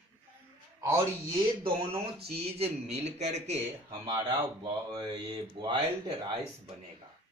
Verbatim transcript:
और ये दोनों चीज मिल करके हमारा ये बॉइल्ड राइस बनेगा।